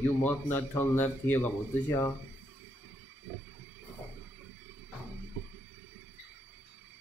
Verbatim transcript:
You must not turn left here가 뭔 뜻이야?